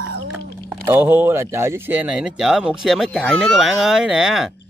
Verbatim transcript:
Ô là chợ chiếc xe này nó chở một xe máy cày nữa các bạn ơi nè.